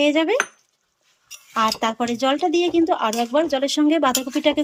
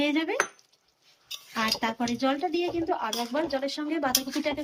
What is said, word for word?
হয়ে যাবে। আর তারপরে জলটা দিয়ে কিন্তু আরো একবার জলের সঙ্গে বাঁধাকপিটাকে